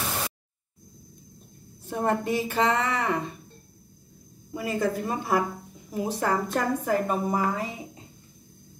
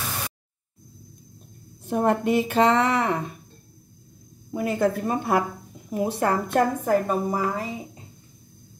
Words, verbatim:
สวัสดีค่ะมื้อนี้ก็สิมาผัดหมูสามชั้นใส่หน่อไม้